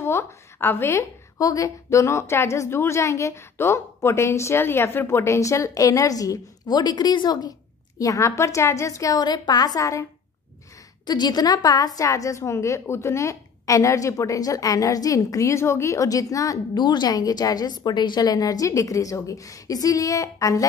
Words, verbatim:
वो अवे हो गए, दोनों चार्जेस दूर जाएंगे तो पोटेंशियल या फिर पोटेंशियल एनर्जी वो डिक्रीज होगी। यहाँ पर चार्जेस क्या हो रहे हैं, पास आ रहे हैं, तो जितना पास चार्जेस होंगे उतने एनर्जी पोटेंशियल एनर्जी इंक्रीज होगी और जितना दूर जाएंगे चार्जेस पोटेंशियल एनर्जी डिक्रीज होगी। इसीलिए अनलाइक